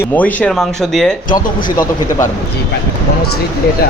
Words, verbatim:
মহিষের মাংস দিয়ে যত খুশি তত খেতে পারবো। জি বনশ্রীতে এটা